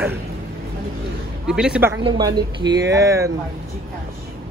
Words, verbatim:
Bibili si Bakang ng mannequin.